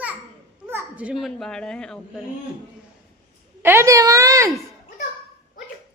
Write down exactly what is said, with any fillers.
જીમન બાળા હે આવું કરે એ દેવાંશ